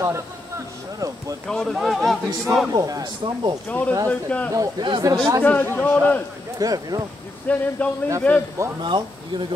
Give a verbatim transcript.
Got it. Shut up, but Jordan, Luca. He stumbled. He stumbled. Jordan, Luca. No, Luca, Jordan. Kev, you know. You send him, don't leave him. No, you're going to go.